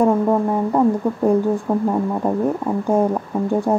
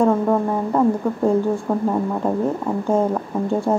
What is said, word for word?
రెండు ఉన్నాయంటే అందుకు పేలు చూసుకుంటున్నాయి అన్నమాట. అవి అంతే ఇలా ఎంజాయ్ చేస్తాయి.